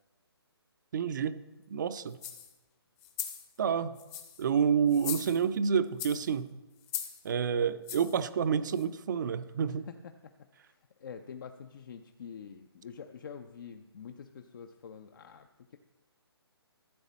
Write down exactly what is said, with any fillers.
Entendi. Nossa, tá. Eu, eu não sei nem o que dizer, porque assim, é, eu particularmente sou muito fã, né? É, tem bastante gente que. Eu já, já ouvi muitas pessoas falando, ah, porque